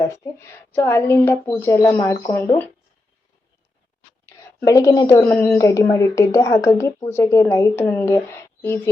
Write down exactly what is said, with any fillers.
ಜಾಸ್ತಿ. ಸೊ ಅಲ್ಲಿಂದ ಪೂಜೆ ಎಲ್ಲ ಮಾಡಿಕೊಂಡು ಬೆಳಗ್ಗೆನೇ ದೇವ್ರ ಮನೆ ರೆಡಿ ಮಾಡಿಟ್ಟಿದ್ದೆ, ಹಾಗಾಗಿ ಪೂಜೆಗೆ ನೈಟ್ ನನಗೆ ಈಸಿ